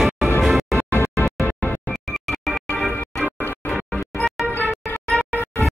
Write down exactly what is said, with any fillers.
(no speech)